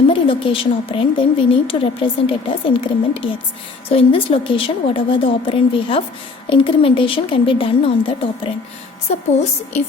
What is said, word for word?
primary location operand, then we need to represent it as increment x. So in this location, whatever the operand we have, incrementation can be done on that operand. Suppose if